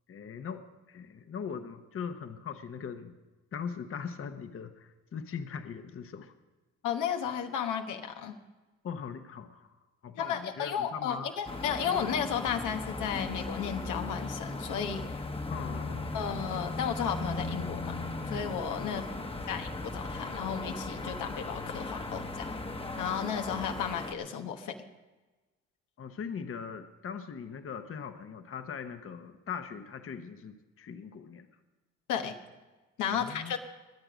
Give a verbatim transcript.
诶，那诶，那我就很好奇，那个当时大三你的资金来源是什么？哦，那个时候还是爸妈给啊。哦，好厉好好他们棒哦！呃，因为我呃，原来你爸妈，应该没有，因为我那个时候大三是在美国念交换生，所以嗯，呃，但我最好朋友在英国嘛，所以我那个在英国找他，然后我们一起就当背包客环欧这样。然后那个时候还有爸妈给的生活费。哦，所以你的当时你那个最好朋友，他在那个大学他就已经是去英国念了。对，然后他就哦，